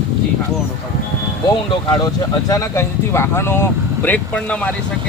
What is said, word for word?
જી હા, બહુ ઊંડો ખાડો છે. અચાનક અહીંથી વાહનો બ્રેક પણ ન મારી શકે